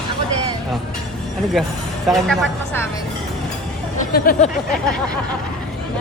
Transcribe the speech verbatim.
Ako din. Oh. Ano ga? Sa akin tapat mo sa akin.